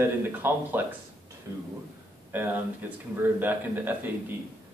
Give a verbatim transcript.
into complex two and gets converted back into F A D.